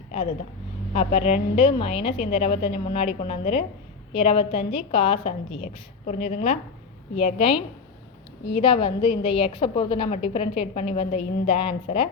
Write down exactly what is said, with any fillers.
அதுதான். அப்போ ரெண்டு மைனஸ் இந்த இருபத்தஞ்சி முன்னாடி கொண்டு வந்துரு, இருபத்தஞ்சி காஸ் அஞ்சு எக்ஸ். புரிஞ்சுதுங்களா? எகைன் இதை வந்து இந்த எக்ஸை பொறுத்து நம்ம டிஃப்ரென்ஷியேட் பண்ணி வந்த இந்த ஆன்சரை